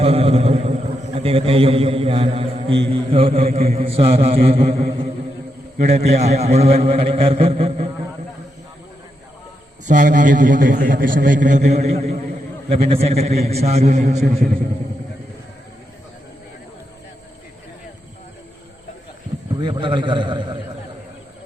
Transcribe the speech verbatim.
അദ്ദേഹത്തെയും ഞാൻ ഈ ലോകത്തിലേക്ക് സ്വാഗതം ചെയ്യുന്നു. ഇവിടെ എത്തിയ മുഴുവൻ കളിക്കാർക്കും സ്വാഗതം ചെയ്തുകൊണ്ട് അധ്യക്ഷം വഹിക്കുന്നതിന് വേണ്ടി ക്ലബിന്റെ സെക്രട്ടറി ഷാരൂനെ ക്ഷണിക്കുന്നു. പ്രിയപ്പെട്ട കളിക്കാരെ,